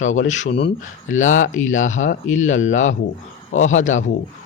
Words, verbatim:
সকলে শুনুন, লা ইলাহা ইল্লাল্লাহু ওয়াহদাহু